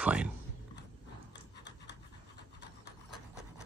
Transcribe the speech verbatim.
Fine.